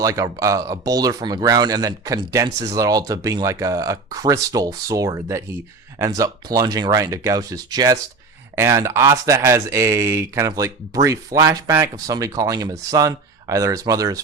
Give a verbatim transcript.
like a a boulder from the ground and then condenses it all to being like a, a crystal sword that he ends up plunging right into Gauch's chest. And Asta has a kind of like brief flashback of somebody calling him his son, either his mother, his